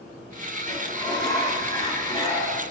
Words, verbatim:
(no speech)